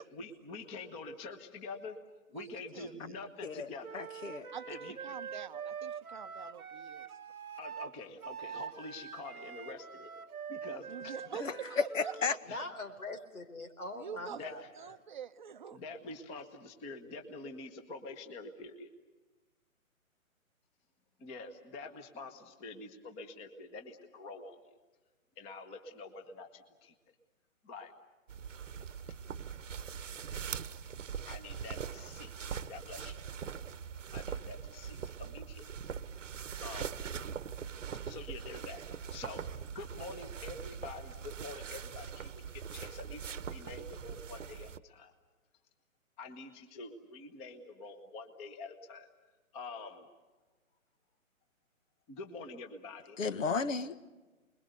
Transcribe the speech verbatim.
We we can't go to church together. We Me can't do either. I nothing can't. I together. can't. I think If she you calmed down. I think she calmed down over the years. uh, okay, okay. Hopefully she caught it and arrested it because Not arrested it. Oh You my so God. that stupid. that response to the spirit definitely needs a probationary period. Yes, that response to the spirit needs a probationary period. That needs to grow on you, and I'll let you know whether or not you can keep it. Like I need that to cease. That bless you. I need that to cease immediately. Um, so yeah, there's that. So good morning, everybody. Good morning, everybody. Keep you get a chance. I need you to rename the room one day at a time. I need you to rename the room one day at a time. Um, good morning, everybody. Good morning.